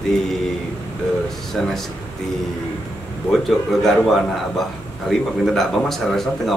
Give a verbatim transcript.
di uh, sanes di bocok ke garwana abah kali minta abah mah sarasna tengah